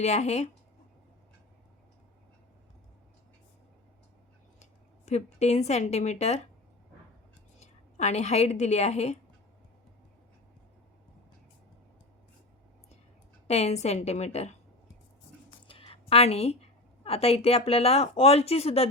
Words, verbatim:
आहे fifteen centimetre आणि height दिली आहे टेन सेंटीमीटर. आणि आता इथे आपल्याला ऑलची सुद्धा